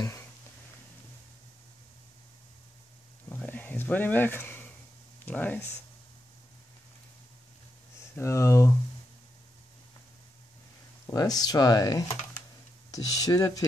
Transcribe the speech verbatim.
Okay, he's waiting back. Nice. So let's try to shoot a pitch.